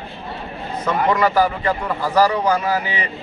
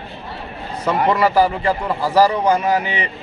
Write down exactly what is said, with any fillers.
संपूर्ण तालुक्यातून हजारो वाहनाने